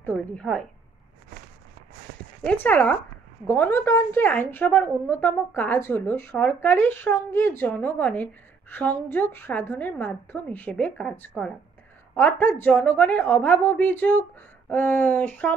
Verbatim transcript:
তৈরি হয়। এছাড়া গণতন্ত্রে আইনসভার অন্যতম কাজ হলো সরকারের সঙ্গে জনগণের সংযোগ সাধনের মাধ্যম হিসেবে কাজ করা, অর্থাৎ জনগণের অভাব অভিযোগ